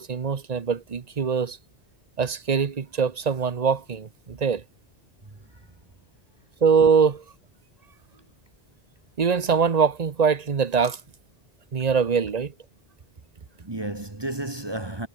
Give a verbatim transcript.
emotional, but it gives us a scary picture of someone walking there. So even someone walking quietly in the dark near a well, right? Yes, this is uh,